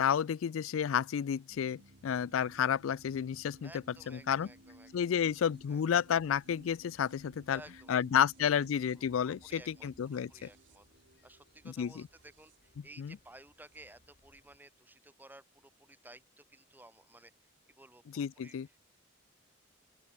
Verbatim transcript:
তাও দেখি যে সে হাঁচি দিচ্ছে, আ তার খারাপ লাগছে, সে নিঃশ্বাস নিতে পারছে একদম, না। একদম, কারণ একদম, সেই একদম। যে এইসব ধুলা তার নাকে গিয়েছে সাথে, সাথে তার আ একদম, একদম। ডাস্ট অ্যালার্জি যেটি বলে পুরোপুরি সেটি একমত, কিন্তু হয়েছে। পুরোপুরি একমত। আর সত্যি কথা জি, জি। বলতে দেখুন, হু, এই হু। যে বায়ুটাকে এত পরিমাণে দূষিত করার পুরোপুরি দায়িত্ব কিন্তু আম মানে কি বলবো জি, জি, পুরোপুরি জি।